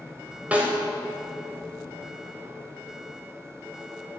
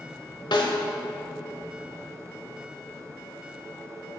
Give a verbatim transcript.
(no speech)